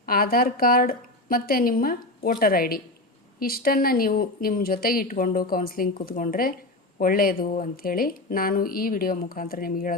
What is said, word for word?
Aadhaar card ಮತ್ತು ನಿಮ್ಮ voter I D ಇಷ್ಟನ್ನು ನೀವು ನಿಮ್ಮ ಜೊತೆಗೆ ಇಟ್ಕೊಂಡು ಕೌನ್ಸ್ಲಿಂಗ್ ಕೂತ್ಕೊಂಡ್ರೆ ಒಳ್ಳೆಯದು ಅಂಥೇಳಿ ನಾನು ಈ ವಿಡಿಯೋ ಮುಖಾಂತರ ನಿಮಗೆ